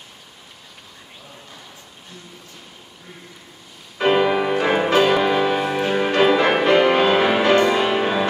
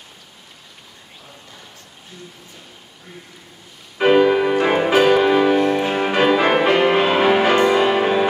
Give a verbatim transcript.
(no speech)